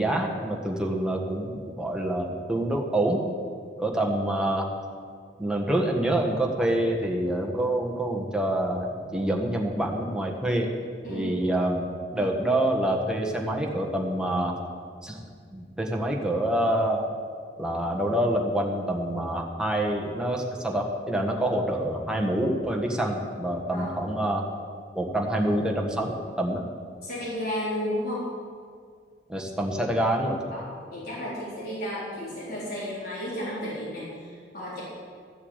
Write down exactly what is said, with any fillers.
giá mà thường thường là cũng gọi là tương đối ổn. Có tầm ờ, lần trước em nhớ em có thuê thì ờ, em có có cho chị dẫn cho một bạn nước ngoài thuê. Thì ờ, đợt đó là thuê xe máy cỡ tầm ờ, thuê xe máy cỡ ờ, là đâu đó lận quanh tầm uh, hai nó sao ta, ý là nó có hỗ trợ hai mũ với lít xăng, và tầm khoảng uh, một trăm hai mươi tới một trăm sáu mươi tầm đó. Xe tay ga luôn đúng không? Tầm xe tay ga đúng không? Ờ, vậy chắc là chị sẽ đi ra chị sẽ thuê xe máy cho nó tiện nè. Ờ, chị